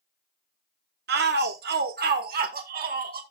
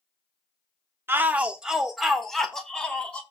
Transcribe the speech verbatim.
Ow! Ow! Ow! Ow! Ow!